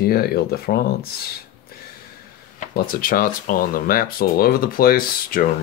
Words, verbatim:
Here, Ile-de-France. Lots of charts on the maps all over the place. Joe and